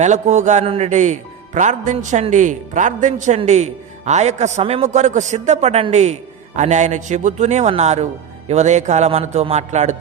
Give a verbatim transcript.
మెలకువగా నుండి ప్రార్థించండి ప్రార్థించండి ఆ యొక్క సమయము కొరకు సిద్ధపడండి అని ఆయన చెబుతూనే ఉన్నారు. ఈ ఉదయకాలం మనతో మాట్లాడుతూ